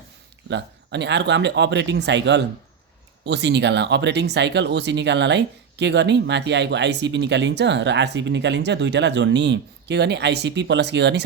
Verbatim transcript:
ल अनि अर्को हामीले अपरेटिङ साइकल ओसी निकाल्न अपरेटिङ साइकल ओसी निकाल्नलाई के गर्ने माथि आएको आइसिपी निकालिन्छ र आरसिपी निकालिन्छ दुईटालाई जोड्ने के गर्ने आइसिपी प्लस के गर्ने